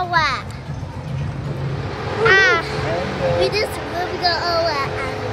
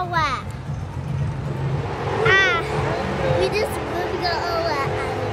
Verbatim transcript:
Ah, we just will go over.